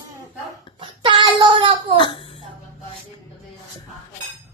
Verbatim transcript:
Talo na ko.